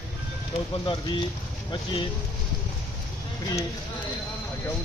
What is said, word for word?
ચૌદ પંદર વીસ પચીસ ત્રીસ